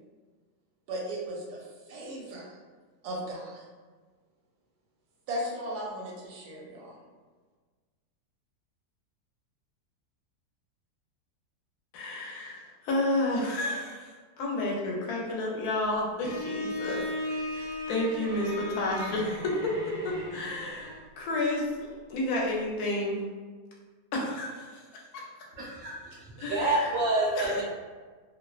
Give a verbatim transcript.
but it was the favor of God. That's all I wanted to share, y'all. Uh, I'm back here cracking up, y'all. Jesus. Thank you, Miss Latasha. Chris, you got anything? That was